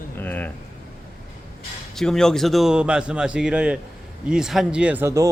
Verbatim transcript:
예. 지금 여기서도 말씀하시기를 이 산지에서도